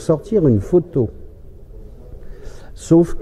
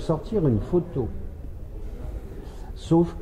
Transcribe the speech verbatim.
sortir une photo. Sauf